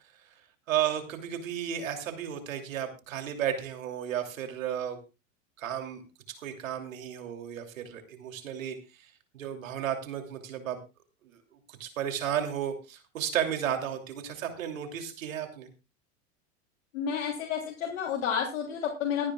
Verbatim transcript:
अ, कभी-कभी ऐसा भी होता है कि आप खाली बैठे हों या फिर अ, काम कुछ कोई काम नहीं हो या फिर इमोशनली जो भावनात्मक मतलब आप अ, कुछ परेशान हो, उस टाइम में ज़्यादा होती है। कुछ ऐसा आपने नोटिस किया है आपने? मैं ऐसे वैसे जब मैं उदास होती हूँ तब तो मेरा